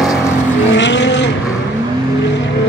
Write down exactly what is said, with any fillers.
(no speech)